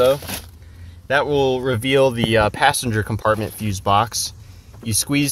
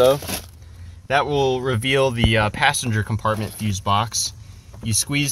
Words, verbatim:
That will reveal the uh, passenger compartment fuse box. You squeeze